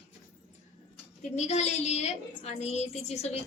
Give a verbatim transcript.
ती निघालेली आहे आणि तिची सगळी